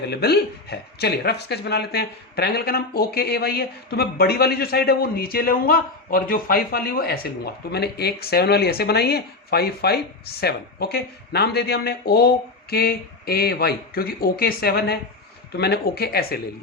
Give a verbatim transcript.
Available है। चलिए rough sketch बना लेते हैं। ट्रायंगल का नाम ओ के ए वाई है, तो मैं बड़ी वाली जो साइड है वो नीचे लूंगा और जो फाइव वाली वो ऐसे लूंगा। तो मैंने एक सेवन वाली ऐसे बनाई है, फाइव फाइव सेवन। ओके, नाम दे दिया हमने ओ के ए वाई, क्योंकि ओ के सेवन है तो मैंने ओ के ऐसे ले लिया।